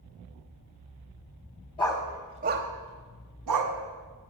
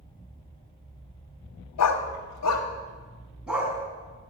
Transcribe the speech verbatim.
(no speech)